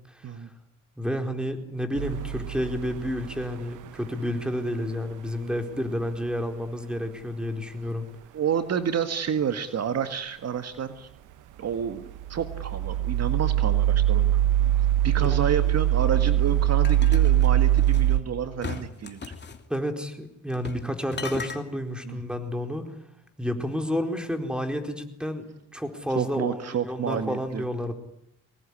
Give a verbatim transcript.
Hı hı. Ve hani ne bileyim Türkiye gibi bir ülke, yani kötü bir ülkede değiliz yani. Bizim de F birde bence yer almamız gerekiyor diye düşünüyorum. Orada biraz şey var işte, araç araçlar o çok pahalı. İnanılmaz pahalı araçlar onlar. Bir kaza yapıyorsun, aracın ön kanadı gidiyor, maliyeti bir milyon dolar falan denk geliyor direkt. Evet, yani birkaç arkadaştan Hı. duymuştum ben de onu. Yapımı zormuş ve maliyeti cidden çok fazla, Çok on ma çok milyonlar falan maliyetli. diyorlar.